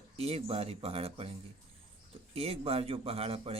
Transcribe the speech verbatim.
एक बार ही पहाड़ा पढ़ेंगे। तो एक बार जो पहाड़ा पढ़ेंगे